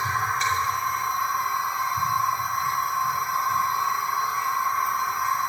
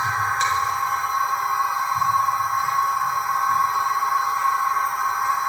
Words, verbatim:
(no speech)